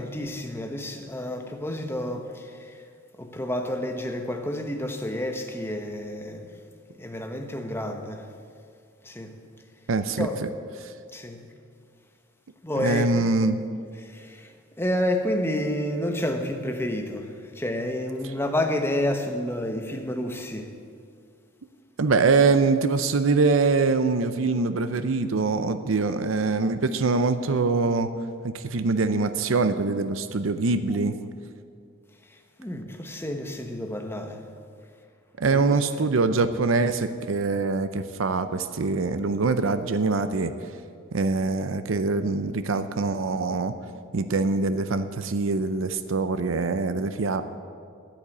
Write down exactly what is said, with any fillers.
Tantissimi. Adesso, a proposito, ho provato a leggere qualcosa di Dostoevskij e è veramente un grande. Sì. Eh, sì, Però, sì. sì. Poi, Ehm, e quindi non c'è un film preferito, c'è una vaga idea sui film russi. Beh, ehm, ti posso dire un mio film preferito, oddio, eh, mi piacciono molto anche i film di animazione, quelli dello studio Ghibli. Mm, forse ne ho sentito parlare. È uno studio giapponese che, che fa questi lungometraggi animati eh, che ricalcano i temi delle fantasie, delle storie, delle fiabe.